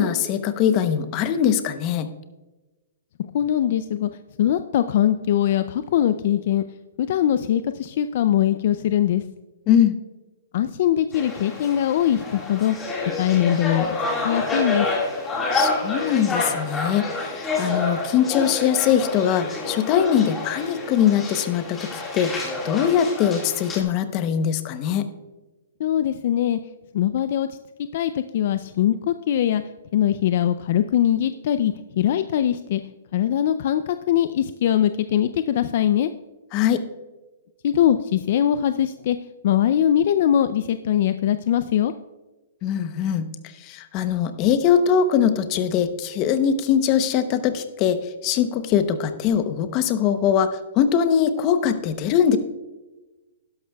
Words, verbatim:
な性格以外にもあるんですかね？そこなんですが、育った環境や過去の経験、普段の生活習慣も影響するんです。うん。安心できる経験が多い人ほど初対面でも落ち着きやすいんです。そうなんですね。あの、緊張しやすい人が初対面でパニックになってしまった時って、どうやって落ち着いてもらったらいいんですかね？そうですね。その場で落ち着きたいときは深呼吸や手のひらを軽く握ったり開いたりして体の感覚に意識を向けてみてくださいね。はい。一度視線を外して周りを見るのもリセットに役立ちますよ。うんうん。あの、営業トークの途中で急に緊張しちゃった時って、深呼吸とか手を動かす方法は本当に効果って出るんです